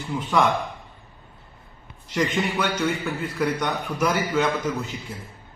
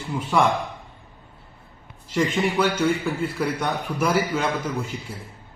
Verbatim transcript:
नुसार शैक्षणिक वर्ष चोवीस पंचवीस करिता सुधारित वेळापत्रक घोषित केले.